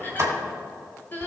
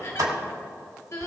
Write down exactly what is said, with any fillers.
(no speech)